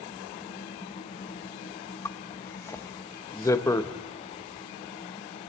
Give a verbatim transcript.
Zipper.